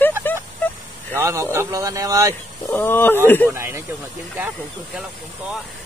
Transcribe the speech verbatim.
Rồi một cặp luôn anh em ơi. Ôi. Mùa này nói chung là trứng cá cũng cá lóc cũng có.